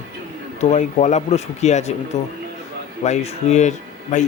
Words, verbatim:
তো ভাই গলা পুরো শুকিয়ে আছে, তো ভাই শুয়ে ভাই